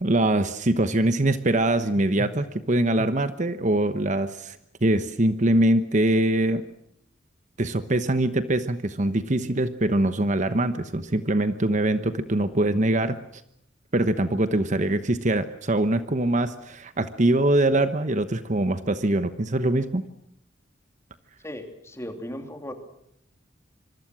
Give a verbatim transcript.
las situaciones inesperadas inmediatas que pueden alarmarte o las que simplemente te sopesan y te pesan, que son difíciles, pero no son alarmantes, son simplemente un evento que tú no puedes negar, pero que tampoco te gustaría que existiera. O sea, uno es como más activo de alarma y el otro es como más pasivo, ¿no piensas lo mismo? Sí, sí, opino un poco